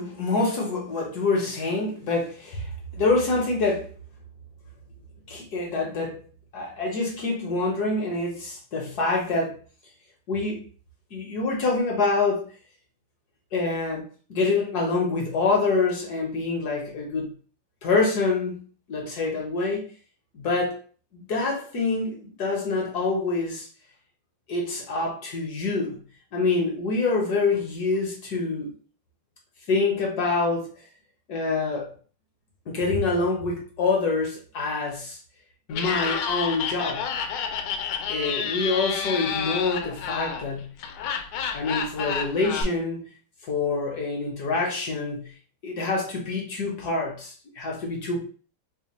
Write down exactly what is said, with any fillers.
most of what you were saying, but there was something that that that I just keep wondering, and it's the fact that we you were talking about uh, getting along with others and being like a good person, let's say that way, but that thing does not always it's up to you. I mean, we are very used to think about uh, getting along with others as my own job. Uh, we also ignore the fact that, I mean, for a relation, for an interaction, it has to be two parts. It has to be two